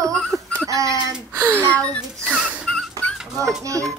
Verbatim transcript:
Um, blauw met rood, nee.